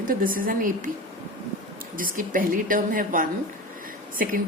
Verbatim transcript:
तो this is an AP जिसकी पहली टर्म है वन, सेकेंड